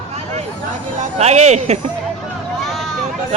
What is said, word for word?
Lagi.